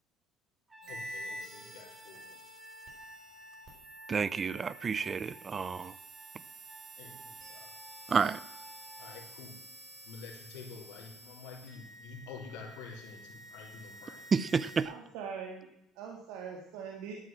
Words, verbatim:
Thank you. I appreciate it. Um, All right. All right, cool. I'm gonna let you take over. I, my mic to you. you. Oh, you got to pray us in too. I ain't do no praying. I'm sorry. I'm sorry, Sunday.